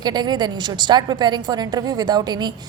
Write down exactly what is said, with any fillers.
category, then you should start preparing for interview without any